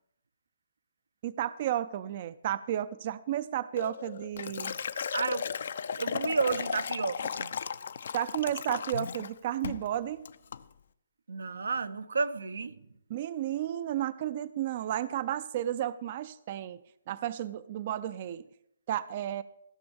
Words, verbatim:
E tapioca, mulher, tapioca, tu já comeu tapioca de... Ah, eu, eu comi hoje tapioca. Já comeu tapioca de carne de bode? Não, nunca vi. Menina, não acredito não. Lá em Cabaceiras é o que mais tem, na festa do, do Bode do Rei. É,